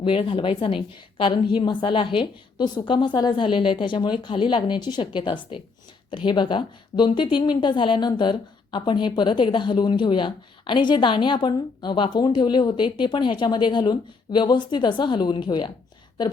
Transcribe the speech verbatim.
वेळ घालवायचा नाही, कारण ही मसाला आहे तो सुका मसाला झालेला आहे, त्याच्यामुळे खाली लागण्याची शक्यता असते. तर हे बघा दोन ते तीन मिनटं झाल्यानंतर आपण हे परत एकदा हलवून घेऊया आणि जे दाणे आपण वाफवून ठेवले होते ते पण ह्याच्यामध्ये घालून व्यवस्थित असं हलवून घेऊया.